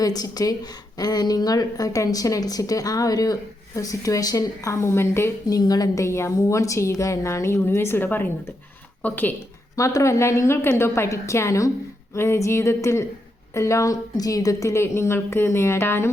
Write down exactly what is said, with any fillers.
വെച്ചിട്ട് നിങ്ങൾ ടെൻഷൻ അടിച്ചിട്ട് ആ ഒരു സിറ്റുവേഷൻ ആ മൊമെൻറ്റ് നിങ്ങൾ എന്ത് ചെയ്യുക, മൂവ് ഓൺ ചെയ്യുക എന്നാണ് യൂണിവേഴ്സ് ഇവിടെ പറയുന്നത്. ഓക്കെ. മാത്രമല്ല നിങ്ങൾക്ക് എന്തോ പഠിക്കാനും ജീവിതത്തിൽ എല്ലാം ജീവിതത്തിൽ നിങ്ങൾക്ക് നേടാനും